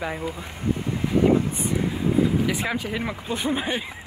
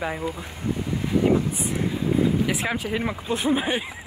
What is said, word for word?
bij horen. Niemand. Je schaamt je helemaal kapot voor mij.